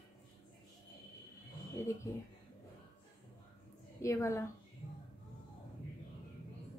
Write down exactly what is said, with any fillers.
ये देखिए ये वाला